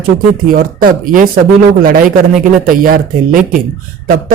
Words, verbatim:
चुकी थी और तब ये सभी लोग लड़ाई करने के लिए तैयार थे, लेकिन तब तक